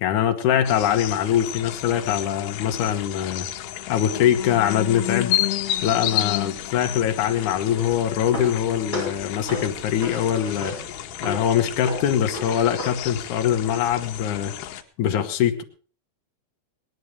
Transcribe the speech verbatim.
يعني انا طلعت على علي معلول، في ناس طلعت على مثلا آه، ابو تريكة، عماد متعب. لا انا طلعت لقيت علي معلول هو الراجل، هو اللي ماسك الفريق، هو اللي آه، هو مش كابتن بس، هو لا كابتن في ارض الملعب آه، بشخصيته.